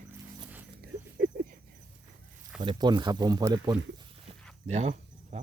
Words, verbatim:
พอได้ป่นครับผมพอได้ป่นเดี๋ยว